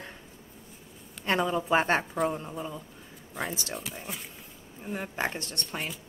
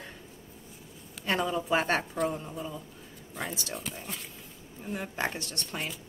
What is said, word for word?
and a little flat back pearl and a little rhinestone thing. And the back is just plain.